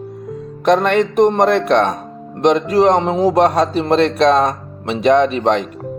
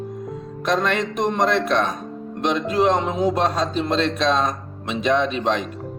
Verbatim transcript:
Karena itu mereka berjuang mengubah hati mereka menjadi baik.